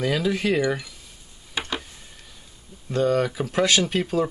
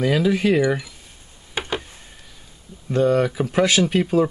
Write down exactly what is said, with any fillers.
the end of here, the compression people are